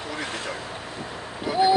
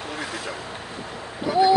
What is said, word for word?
우리 늦죠.